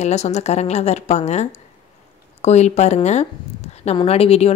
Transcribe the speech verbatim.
எல்லா சொந்தக்காரங்களா தான் இருப்பாங்க. கோயில் பாருங்க. நான் முன்னாடி வீடியோ